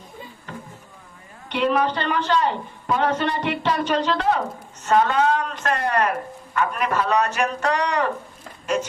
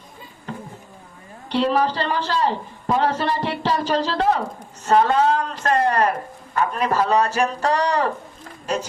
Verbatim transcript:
কি মাস্টার মশাই, পড়াশোনা ঠিকঠাক চলছে তো? সালাম স্যার, আপনি ভালো আছেন তো?